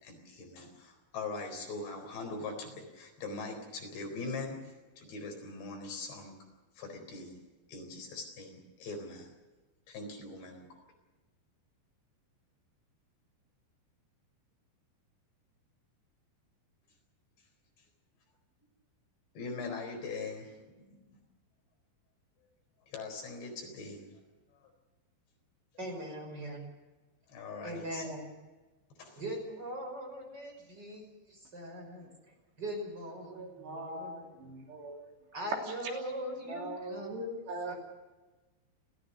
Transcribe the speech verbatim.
and amen. All right, so I will hand over to the, the mic to the women to give us the morning song for the day. In Jesus' name, amen. Thank you, woman of God. Women, are you there? You are singing today. Amen. I'm here. All right. Amen. Good morning, Jesus. Good Good morning, Lord. morning, Lord. I know you Now come you from come